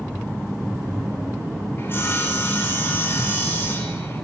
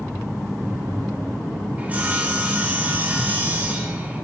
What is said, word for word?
(no speech)